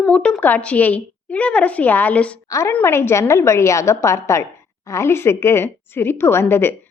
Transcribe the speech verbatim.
மூட்டும் காட்சியை இளவரசி ஆலிஸ் அரண்மனை ஜன்னல் வழியாக பார்த்தாள். ஆலிஸுக்கு சிரிப்பு வந்தது.